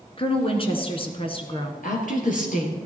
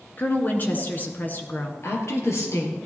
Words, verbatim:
Colonel Winchester suppressed a groan. After the sting,